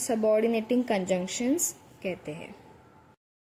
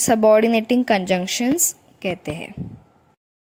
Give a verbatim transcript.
Subordinating conjunctions कहते हैं।